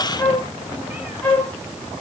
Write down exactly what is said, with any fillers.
(no speech)